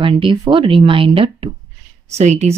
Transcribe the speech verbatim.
twenty-four, remainder two. So it is